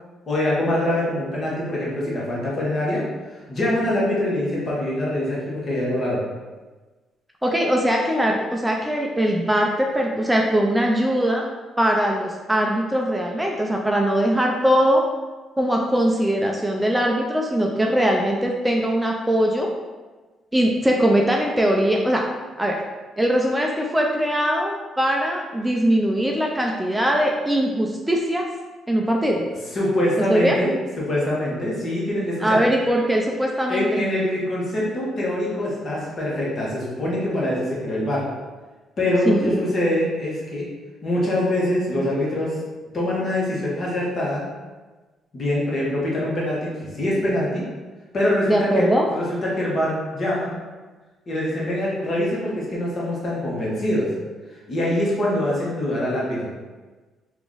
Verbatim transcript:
O de algo más grave como un penalti, por ejemplo, si la falta fue en el área, llaman al árbitro y le dicen, papi, venga, revisa aquí porque hay algo raro. Ok, o sea que, la, o sea que el V A R te per- o sea, fue una ayuda para los árbitros realmente, o sea, para no dejar todo como a consideración del árbitro, sino que realmente tenga un apoyo y se cometan en teoría, o sea, a ver, el resumen es que fue creado para disminuir la cantidad de injusticias en un partido. Supuestamente, supuestamente, sí, tiene que ser. A ver, ¿y por qué el supuestamente? En, en el, el concepto teórico estás perfecta, se supone que para eso se creó el V A R, pero sí. Lo que sucede es que muchas veces los árbitros toman una decisión acertada, bien, por ejemplo, pitan un penalti, que sí es penalti, pero resulta que, resulta que el V A R llama y les dicen, venga, revise porque es que no estamos tan convencidos. Y ahí es cuando hacen dudar al árbitro.